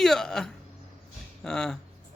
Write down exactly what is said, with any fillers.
Yeah. Uh.